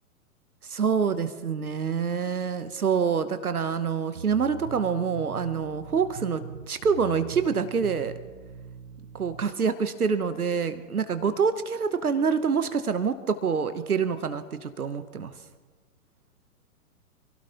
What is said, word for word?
そうですね。そう、だからあの、日の丸とかももう、あの、ホークスの筑後の一部だけで、こう活躍してるので、なんかご当地キャラとかになるともしかしたらもっとこういけるのかなってちょっと思ってます。